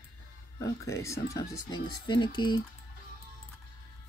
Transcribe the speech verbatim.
Okay, sometimes this thing is finicky.